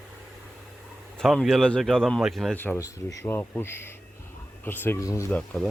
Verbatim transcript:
Tam gelecek adam makineyi çalıştırıyor. Şu an kuş kırk sekizinci dakikada.